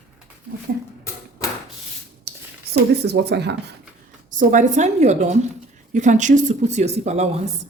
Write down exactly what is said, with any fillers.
Okay. So this is what I have. So by the time you're done, you can choose to put your zip allowance